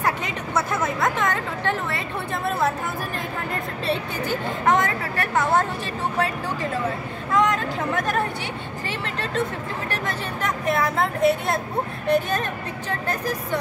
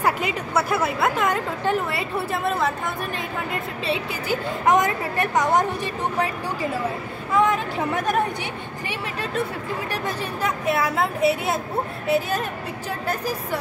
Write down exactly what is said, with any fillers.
satellite कथा कहवा तो यार टोटल वेट हो one thousand eight hundred fifty eight KG are total power हो two point two kilowatt hour क्षमता रही three metre to fifty metre पर्यंत अमाउंट एरिया को एरिया पिक्चरटा से